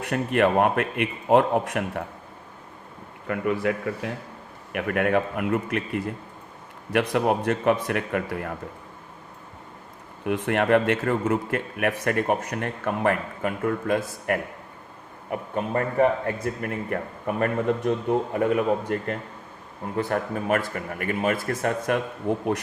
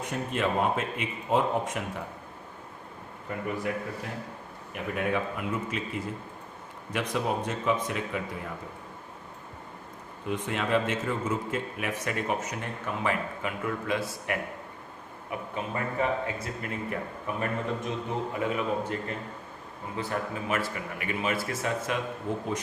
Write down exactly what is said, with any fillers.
Option किया वहाँ पे एक और ऑप्शन था, कंट्रोल जेड करते हैं या फिर डायरेक्ट आप अनग्रुप क्लिक कीजिए। जब सब ऑब्जेक्ट को आप सिलेक्ट करते हो यहाँ पे, तो दोस्तों यहाँ पे आप देख रहे हो ग्रुप के लेफ्ट साइड एक ऑप्शन है कंबाइन, कंट्रोल प्लस एल। अब कंबाइन का एग्जैक्ट मीनिंग क्या? कंबाइन मतलब जो दो अलग अलग ऑब्जेक्ट हैं उनको साथ में मर्ज करना, लेकिन मर्ज के साथ साथ वो पोर्शन